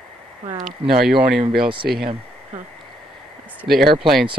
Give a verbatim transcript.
Wow. No, you won't even be able to see him. Huh. The airplane's